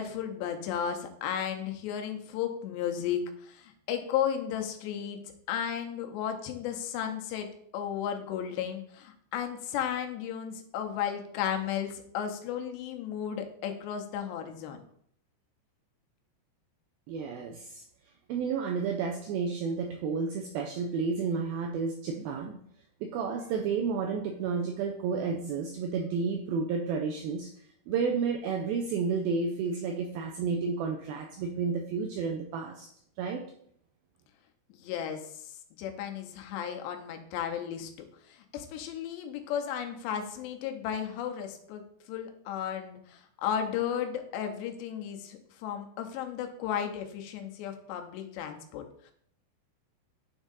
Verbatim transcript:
colorful bazaars and hearing folk music echo in the streets and watching the sunset over golden and sand dunes uh, while camels uh, slowly moved across the horizon. Yes. And you know, another destination that holds a special place in my heart is Japan because the way modern technological coexist with the deep rooted traditions where it made every single day feels like a fascinating contrast between the future and the past, right? Yes, Japan is high on my travel list too, especially because I'm fascinated by how respectful and ordered everything is from uh, from the quiet efficiency of public transport